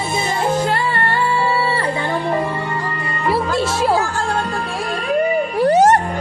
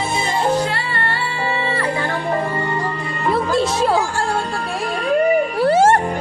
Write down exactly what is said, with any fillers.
Ay, gano'n mo. Yung tissue.